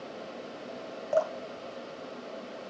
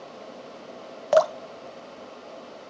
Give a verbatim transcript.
(no speech)